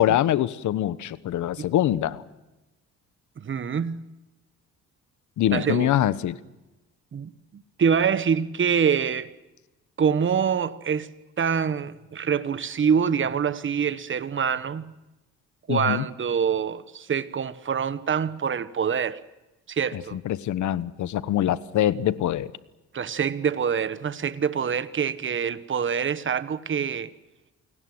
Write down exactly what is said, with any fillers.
temporada me gustó mucho, pero la segunda, Ujú. La dime, ¿qué me ibas segunda. a decir? Te iba a decir que cómo es tan repulsivo, digámoslo así, el ser humano Ujú. cuando se confrontan por el poder, Es ¿cierto? impresionante, o sea, como la sed de poder. La sed de poder, es una sed de poder que, que el poder es algo que,